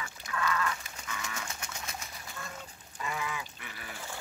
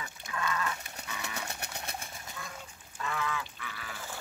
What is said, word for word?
(no speech)